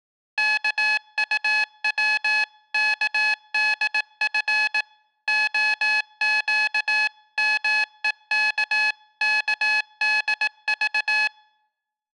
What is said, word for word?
(no speech)